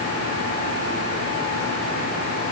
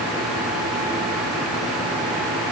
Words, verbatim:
(no speech)